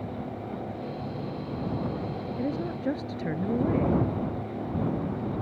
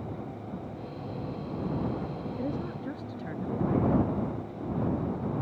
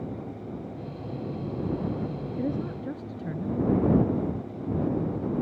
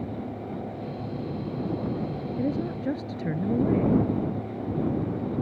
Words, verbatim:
It is not just to turn them away.